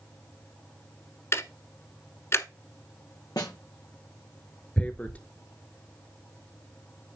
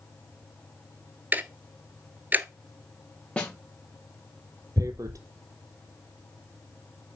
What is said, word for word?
Paper